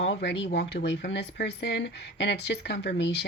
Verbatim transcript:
already walked away from this person, and it's just confirmation